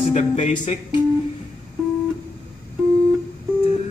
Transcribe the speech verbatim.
the basic